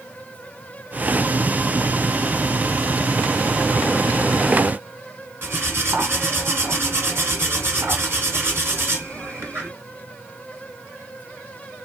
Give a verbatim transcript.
(no speech)